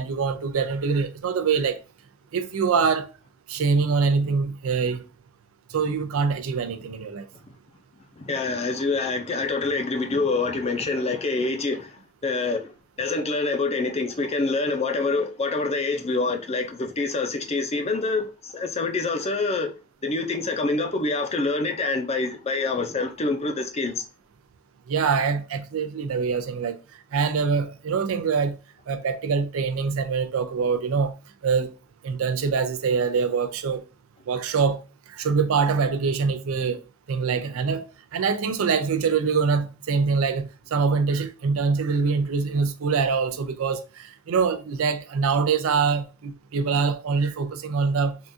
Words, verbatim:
and you want to get into degree. It's not the way. Like if you are shaming on anything, uh, so you can't achieve anything in your life. Yeah, as you, I, I totally agree with you. uh, What you mentioned, like a age uh, doesn't learn about anything. So we can learn whatever whatever the age we want, like fifties or sixties, even the seventies. Also, the new things are coming up. We have to learn it and by by ourselves to improve the skills. Yeah, ac- exactly the way you're saying. Like, and uh, you know, think like uh, practical trainings, and when you talk about, you know, uh, internship, as you say earlier, workshop, workshop should be part of education. If you think like, and uh, and I think so. Like, future will be gonna same thing. Like, some of internship internship will be introduced in the school era also, because you know, like nowadays, uh people are only focusing on the